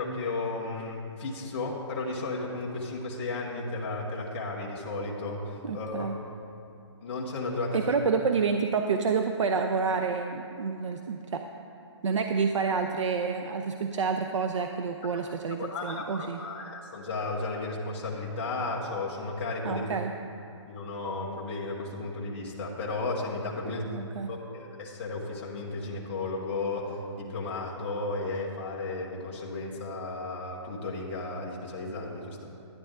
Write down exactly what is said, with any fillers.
proprio fisso, però di solito comunque cinque sei anni te la, te la cavi di solito. Okay. Uh, non c'è una durata. E però dopo diventi proprio, cioè dopo puoi lavorare, cioè non è che devi fare altre, altre, cioè altre cose, ecco, dopo la specializzazione, o oh, sì? Sono già, già le mie responsabilità, cioè, sono carico, ah, okay. di, non ho problemi da questo punto di vista, però cioè, mi dà proprio il punto okay. di essere ufficialmente ginecologo, diplomato e fare di conseguenza tutoring agli specializzanti, giusto?